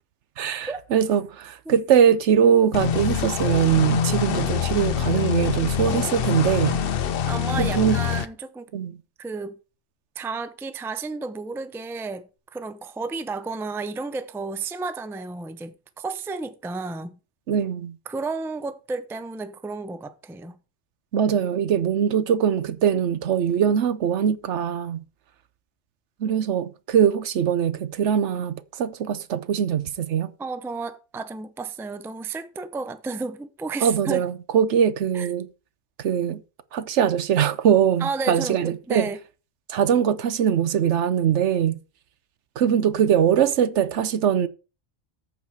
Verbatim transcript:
그래서 그때 뒤로 가게 했었으면 지금도 좀 뒤로 가는 게 좀 수월했을 텐데, 아마 좀, 약간 조금 음, 그 자기 자신도 모르게 그런 겁이 나거나 이런 게 더 심하잖아요. 이제 컸으니까. 네, 그런 것들 때문에 그런 것 같아요. 맞아요. 이게 몸도 조금 그때는 더 유연하고 하니까. 그래서 그 혹시 이번에 그 드라마 폭삭 속가수다 보신 적 있으세요? 어, 저 아직 못 봤어요. 너무 슬플 것 같아서 못 아, 보겠어요. 맞아요. 거기에 그, 그, 박씨 아저씨라고 아, 그 네, 저, 아저씨가 이제, 네, 네. 자전거 타시는 모습이 나왔는데, 그분도 그게 어렸을 때 타시던